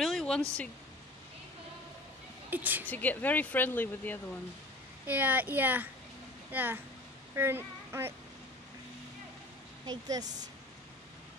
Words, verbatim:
Really wants to to get very friendly with the other one. Yeah, yeah, yeah. Or like, like this.